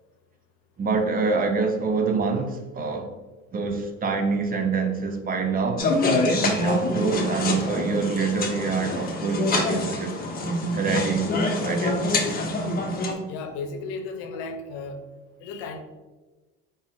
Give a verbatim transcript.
But uh, I guess over the months, uh, those tiny sentences piled up. One month closed, and a year later, he had a full relationship ready to begin. Yeah, basically the thing like uh, it's a kind